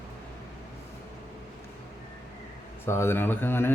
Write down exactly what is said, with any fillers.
സാധനങ്ങളൊക്കെ അങ്ങനെ